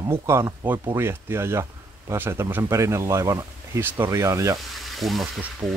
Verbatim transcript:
mukaan, voi purjehtia ja pääsee tämmöisen perinnelaivan historiaan ja kunnostuspuuhun.